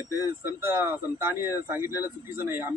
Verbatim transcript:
ते संत संतांनी सांगितलेलं चुकीचं नाही.